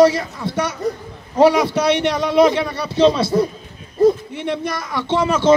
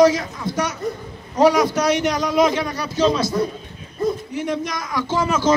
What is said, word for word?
Αυτά, όλα αυτά είναι άλλα λόγια να αγαπιόμαστε. Είναι μια ακόμα